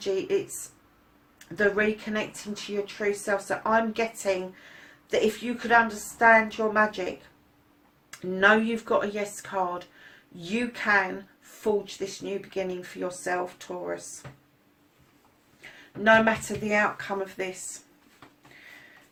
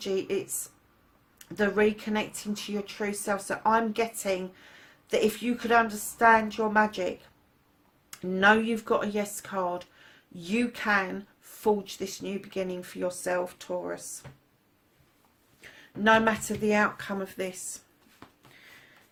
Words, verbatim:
It's the reconnecting to your true self. So I'm getting that if you could understand your magic, know you've got a yes card, you can forge this new beginning for yourself, Taurus. No matter the outcome of this,